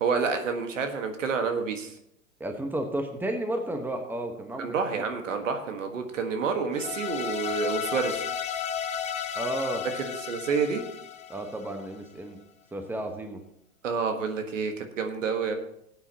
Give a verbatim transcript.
هو لا، احنا مش عارف احنا بنتكلم عن انه بيس. ألفين وتلتاشر بتهيألي نيمار كان راح، اه وكان معاهم كان راح يا عم، كان راح، كان موجود، كان نيمار وميسي و- وسواريز. اه. فاكر الثلاثيه دي؟ اه طبعا ام اس ان ثلاثيه عظيمه. اه بقول لك ايه، كانت جامده قوي.